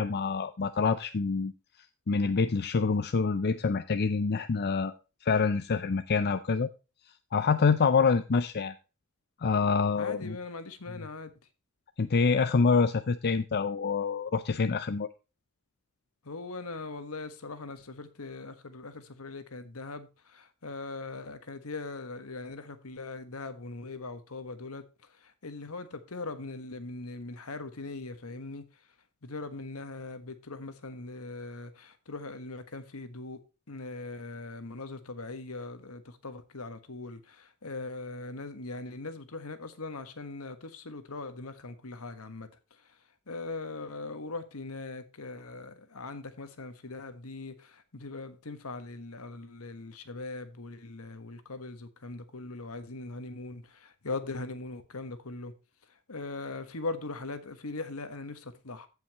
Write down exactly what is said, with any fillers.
ما ما طلعتش من من البيت للشغل ومن الشغل للبيت، فمحتاجين إن إحنا فعلا نسافر مكان أو كذا، أو حتى نطلع بره نتمشى يعني. عادي آه... بقى، انا ما عنديش مانع عادي. أنت إيه آخر مرة سافرت إمتى، أو رحت فين آخر مرة؟ هو انا والله الصراحه انا سافرت اخر اخر سفريه لي كانت دهب. آه كانت هي يعني الرحله كلها دهب ونويبع وطابا دولت. اللي هو انت بتهرب من ال... من من الحياه الروتينيه، فاهمني؟ بتهرب منها، بتروح مثلا ل- تروح المكان فيه هدوء، آه، مناظر طبيعية آه، تخطفك كده على طول. آه، ناس- يعني الناس بتروح هناك أصلا عشان تفصل وتروق دماغها من كل حاجة عامة. آه، ورحت هناك. آه، عندك مثلا في دهب دي بتبقى بتنفع لل- للشباب ولل- والكابلز والكلام ده كله، لو عايزين الهانيمون يقضي الهانيمون والكلام ده كله. آه، في برضو رحلات، في رحلة أنا نفسي أطلعها.